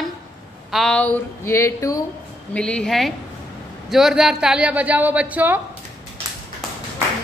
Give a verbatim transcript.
और ये टू मिली हैं। जोरदार तालियां बजाओ बच्चों।